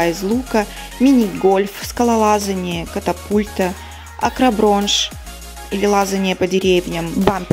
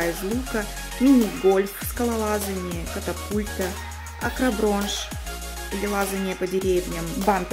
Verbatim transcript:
из лука, мини-гольф, скалолазание, катапульта, акробронж или лазание по деревьям, бампер